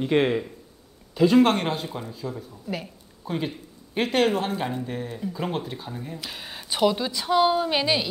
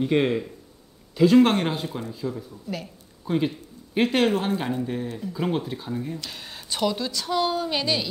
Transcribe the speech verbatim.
이게 대중 강의를 하실 거 아니에요, 기업에서. 네. 그럼 이게 일 대일로 하는 게 아닌데 음. 그런 것들이 가능해요? 저도 처음에는 네.